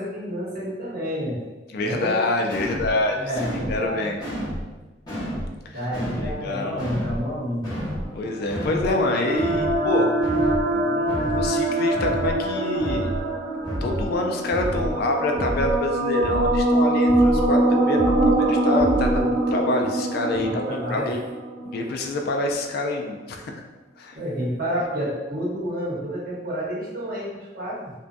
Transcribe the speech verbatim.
vingança ali também, né? Verdade, verdade. É. Se vingaram bem. Ah, legal. Pois é, pois é, mano. E, pô, não consigo acreditar como é que todo ano os caras abrem a tabela do Brasileirão, eles estão ali entre os quatro primeiros, o Palmeiras tá, tá dando trabalho, esses caras aí, tá comprando. Ninguém precisa pagar esses caras aí. É, tem que parar, porque todo ano, toda temporada eles estão aí nos quatro.